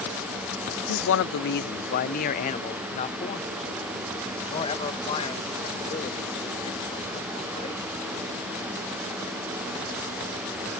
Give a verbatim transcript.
This is one of the reasons why mere animals do not form consciousness, nor ever acquire intelligibility.